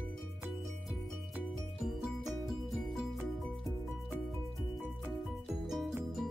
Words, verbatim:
(no speech)